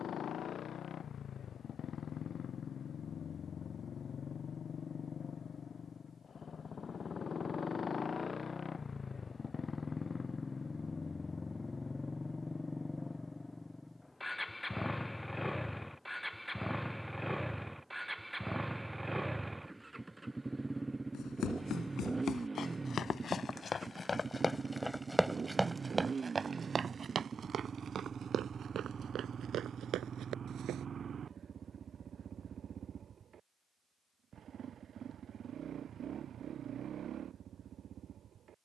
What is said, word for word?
(no speech)